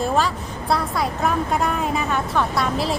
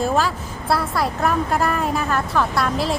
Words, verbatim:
หรือว่าจะใส่กล้องก็ได้นะคะถอดตามได้เลย